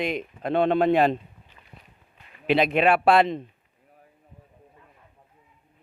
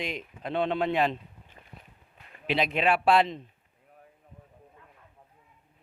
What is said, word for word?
Ano naman yan? Pinaghirapan.